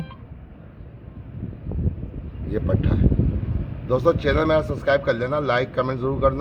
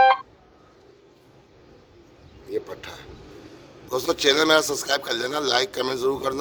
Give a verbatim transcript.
ये पट्टा। दोस्तों चैनल मेरा सब्सक्राइब कर लेना, लाइक कमेंट जरूर करना।